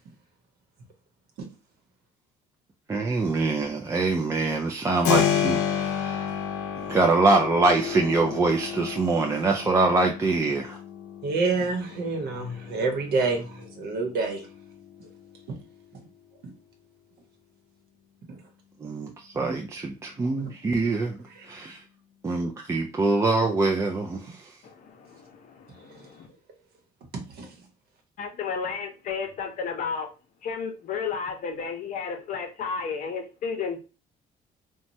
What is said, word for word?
Amen. Amen. It sounds like you got a lot of life in your voice this morning. That's what I like to hear. Yeah, you know, every day is a new day. Excited to hear when people are well. After when Lance said something about him realizing that he had a flat tire and his students